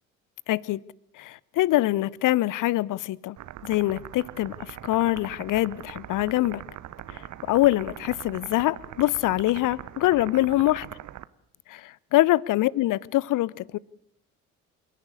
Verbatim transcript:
أكيد تقدر إنك تعمل حاجة بسيطة زي إنك تكتب أفكار لحاجات بتحبها جنبك، وأول لما تحس بالزهق بص عليها وجرب منهم واحدة. جرب كمان إنك تخرج تتمشى